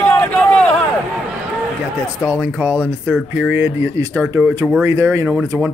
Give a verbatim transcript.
You got that stalling call in the third period. You, you start to, to worry there, you know, when it's a one